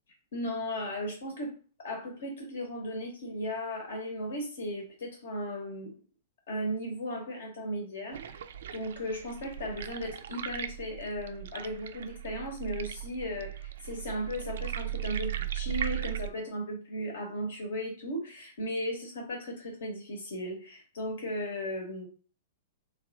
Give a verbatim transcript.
Non, heu, je pense qu'à peu près toutes les randonnées qu'il y a à l'île Maurice, c'est peut-être un un niveau un peu intermédiaire. Donc, heu, je pense pas que tu as besoin d'être hyper expé heu, avec beaucoup d'expérience, mais aussi, heu, c'est c'est un peu ça peut être un truc un peu plus chill, comme ça peut être un peu plus aventureux et tout, mais ce sera pas très, très, très difficile. Donc, hem